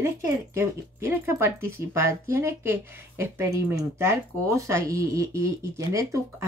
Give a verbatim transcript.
Tienes que, que, tienes que participar, tienes que experimentar cosas y, y, y, y tienes tu